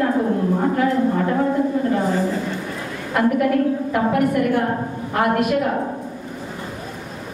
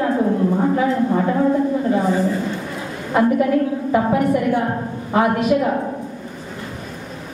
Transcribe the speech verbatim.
నాకు మాట్లాడే మాట్లాడటం కూడా రావాలి. అందుకని తప్పనిసరిగా ఆ దిశగా